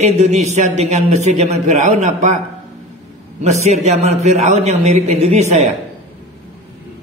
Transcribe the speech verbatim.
Indonesia dengan Mesir zaman Firaun apa Mesir zaman Firaun yang mirip Indonesia ya?